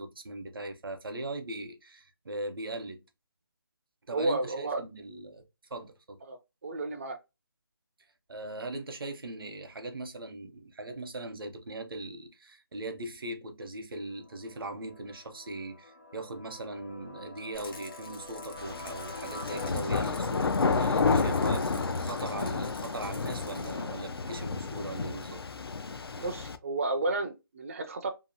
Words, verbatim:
التصميم بتاعي ف فالAI بي آآ بيقلد. طب هل هو أنت شايف هو إن ال اتفضل، اتفضل. آه، قُل، قُل لي معاك. آآ هل أنت شايف إن حاجات مثلًا حاجات مثلًا زي تقنيات ال اللي هي الdeepfake والتزييف ال التزييف العميق، إن الشخص ي ياخد مثلًا دقيقة أو دقيقتين من صوتك وح وحاجات زي كده ويعمل صوت، هل أنت شايفها خطر على خطر على الناس والّا والّا بتتكشف بسهولة والّا إيه بالضبط؟ بُص، هو أولًا من ناحية خطر